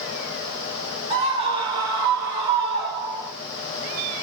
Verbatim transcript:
(no speech)